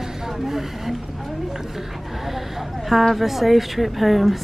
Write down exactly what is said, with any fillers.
Have a safe trip home.